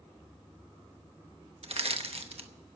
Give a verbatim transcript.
(no speech)